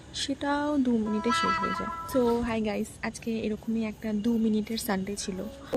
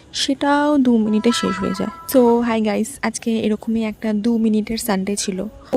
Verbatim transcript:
সেটাও দু মিনিটে শেষ হয়ে যায়। সো হাই গাইস, আজকে এরকমই একটা দু মিনিটের সানডে ছিল।